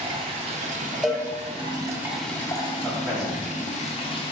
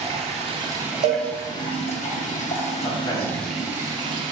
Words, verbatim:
Apa?